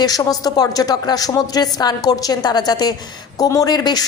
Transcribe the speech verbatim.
যে সমস্ত পর্যটকরা সমুদ্রে স্নান করছেন তারা যাতে কোমরের বেশি